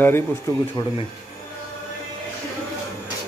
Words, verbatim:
सारी पुष्टों को छोड़ने